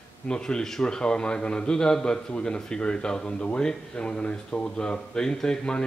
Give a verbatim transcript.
Not really sure how am I gonna do that, but we're gonna figure it out on the way. Then we're gonna install the, the intake manifold.